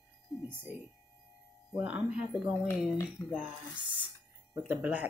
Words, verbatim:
Let me see. Well, I'm gonna have to go in, you guys, with the black